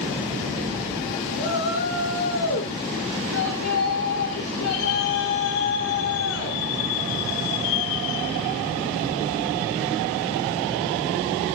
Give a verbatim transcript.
(no speech)